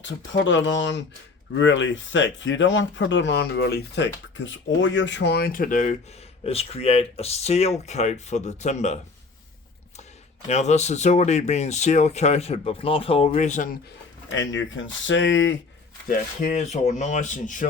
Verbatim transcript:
to put it on really thick. You don't want to put it on really thick because all you're trying to do is create a seal coat for the timber. Now this has already been seal coated with knot hole resin, and you can see that here's all nice and shiny.